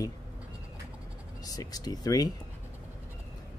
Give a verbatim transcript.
sixty-three,